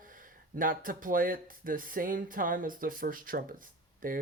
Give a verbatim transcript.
not to play it the same time as the first trumpets.